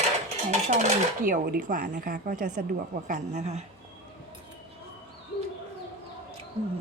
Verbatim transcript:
ใช้ซ่อมเกี่ยวดีกว่านะคะก็จะสะดวกกว่ากันนะคะ